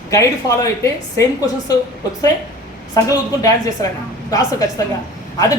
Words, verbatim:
Guide follow అయితే same questions వస్తే సంకలు ఊదుకొని dance చేస్తారు ఆయన రాస్తారు ఖచ్చితంగా. అదే